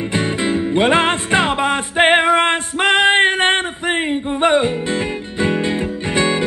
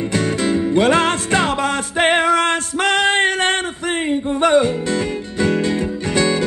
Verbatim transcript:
Well, I stop, I stare, I smile, and I think of her.